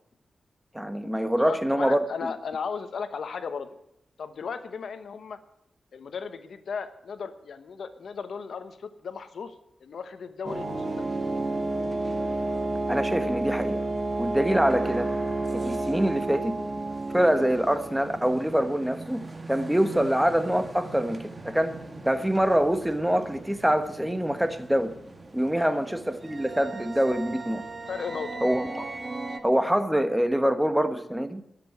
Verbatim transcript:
يعني ما يغركش ان هم برضه. انا انا عاوز اسالك على حاجه برضه. طب دلوقتي بما ان هم المدرب الجديد ده نقدر يعني نقدر نقدر نقول ان ارن سلوت ده محظوظ ان هو خد الدوري الموسم ده؟ انا شايف ان دي حقيقه، والدليل على كده ان السنين اللي فاتت فرقه زي الارسنال او ليفربول نفسه كان بيوصل لعدد نقط اكتر من كده. ده كان كان في مره وصل نقط ل تسعة وتسعين وما خدش الدوري، ويوميها مانشستر سيتي اللي خد الدوري ب مية نقطه. فرق نقطه. هو هو حظ ليفربول برضو السنه دي